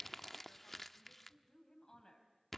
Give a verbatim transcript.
Another conversation with you do him honor.